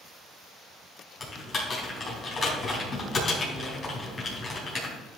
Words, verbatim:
(no speech)